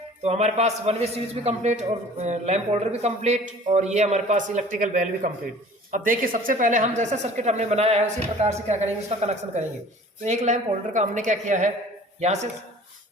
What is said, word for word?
तो हमारे पास one way switch भी कंप्लीट और लैंप होल्डर भी कंप्लीट और ये हमारे पास इलेक्ट्रिकल बेल भी कंप्लीट। अब देखिए सबसे पहले हम जैसा सर्किट हमने बनाया है उसी प्रकार से क्या करेंगे, इसका कनेक्शन करेंगे। तो एक लैंप होल्डर का हमने क्या किया है, यहाँ से